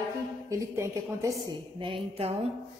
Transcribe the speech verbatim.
ele tem que acontecer, né? Então,